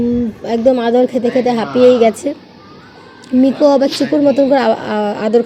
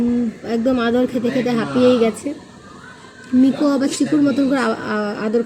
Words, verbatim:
একদম আদর খেতে খেতে হাঁপিয়েই গেছে। মিকো আবার চিকুর মতন করে আদর